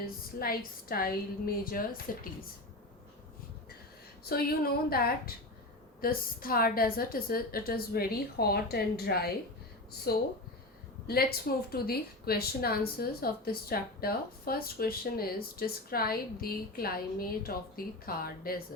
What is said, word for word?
lifestyle major cities. So you know that this Thar desert is a, it is very hot and dry. So let's move to the question answers of this chapter. First question is, describe the climate of the Thar desert.